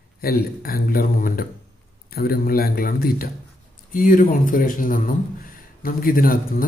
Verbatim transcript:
L angular momentum, അവർ തമ്മിലുള്ള ആംഗിളാണ് തീറ്റ. ഈ ഒരു കോൺഫിഗറേഷനിൽ നിന്നും നമുക്ക് ഇതിനകത്ത് നിന്ന്